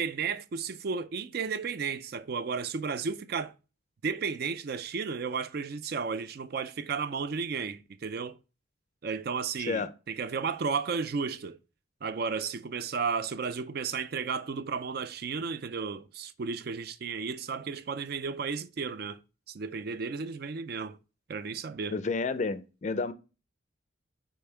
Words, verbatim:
benéfico se for interdependente, sacou? Agora, se o Brasil ficar dependente da China, eu acho prejudicial. A gente não pode ficar na mão de ninguém, entendeu? Então, assim, certo. Tem que haver uma troca justa. Agora, se começar, se o Brasil começar a entregar tudo para a mão da China, entendeu? As políticas que a gente tem aí, tu sabe que eles podem vender o país inteiro, né? Se depender deles, eles vendem mesmo. Quero nem saber. Vendem. Ainda